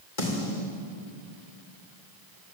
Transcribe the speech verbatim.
(no speech)